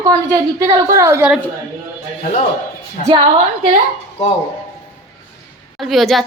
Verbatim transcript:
কোন যে নিতে চালু করো যারা হ্যালো যাও কেন কও আলবিও যা